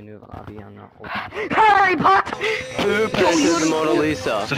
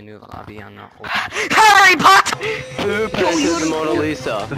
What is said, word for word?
Nu var vi gärna och... Harry Potter! Who painted the Mona Lisa?